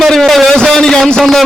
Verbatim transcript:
వ్యవసాయానికి అనుసంధానం